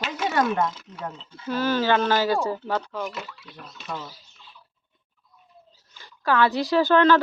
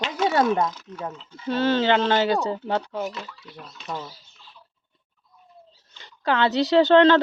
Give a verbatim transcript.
রান্না কি রান্না হুম রান্না হয়ে গেছে ভাত খাওয়াবো কাজই শেষ হয় না।